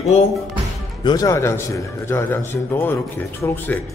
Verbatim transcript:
그리고 여자 화장실, 여자 화장실도 이렇게 초록색